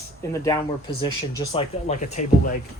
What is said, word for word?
in the downward position, just like that, like a table leg.